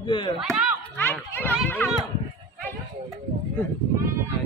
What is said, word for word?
Ghê.